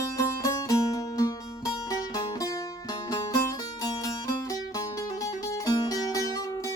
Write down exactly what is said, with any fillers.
(no speech)